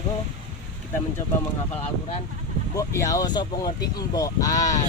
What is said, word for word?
Kita mencoba menghafal Al-Quran. Mbok ya sopo ngerti mbok. Ah,